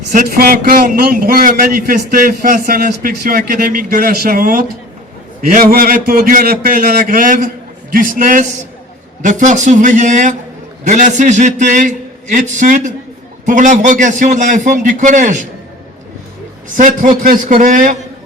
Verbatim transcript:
Cette fois encore, nombreux à manifester face à l'inspection académique de la Charente et avoir répondu à l'appel à la grève du S N E S, de Force ouvrière, de la C G T et de Sud pour l'abrogation de la réforme du collège. Cette rentrée scolaire